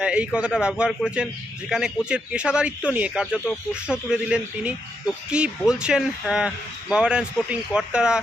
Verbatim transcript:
এই কথাটা ব্যবহার করেছেন, যেখানে কোচের পেশাদারিত্ব নিয়ে কার্যত প্রশ্ন তুলে দিলেন তিনি। তো কী বলছেন মোহামেডান স্পোর্টিং কর্তারা